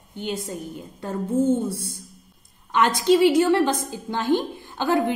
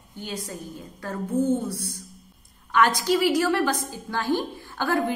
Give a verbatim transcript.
ये सही है, तरबूज। आज की वीडियो में बस इतना ही। अगर